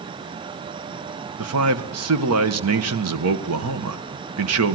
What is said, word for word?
The five civilized nations of Oklahoma can show